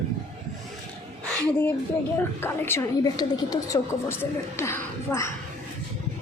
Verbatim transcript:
এদিকে ব্যাগের কালেকশন, এই ব্যাগটা দেখি তো চোখে পড়ছে ব্যাগটা, বাহ